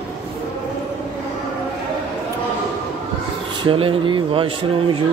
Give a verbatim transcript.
चलें जी, वाशरूम